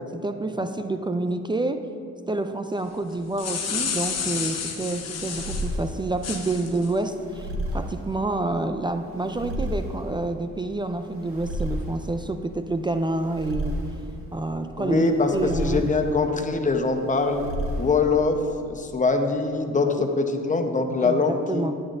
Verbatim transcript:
C'était plus facile de communiquer. C'était le français en Côte d'Ivoire aussi, donc euh, c'était beaucoup plus facile. L'Afrique de, de l'Ouest, pratiquement euh, la majorité des, euh, des pays en Afrique de l'Ouest, c'est le français, sauf peut-être le Ghana. Et, euh, oui, les... parce que si j'ai bien compris, les gens parlent Wolof, Swahili, d'autres petites langues, donc la langue qui